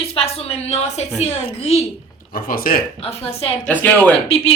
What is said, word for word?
Espace ou même non, c'est tiré en gris. En français? En français. Est-ce que ouais? Pipi